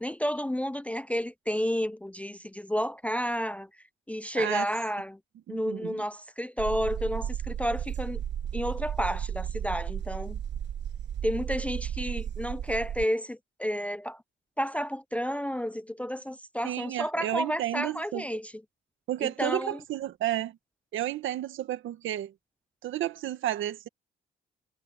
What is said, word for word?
nem todo mundo tem aquele tempo de se deslocar e Ah, sim. chegar no no Uhum. nosso escritório, que o nosso escritório fica em outra parte da cidade, então tem muita gente que não quer ter esse, eh, pa passar por trânsito, toda essa situação Sim, eu só para eu conversar entendo com a su gente. porque tudo que eu Então preciso é, eu entendo super, porque tudo que eu preciso fazer se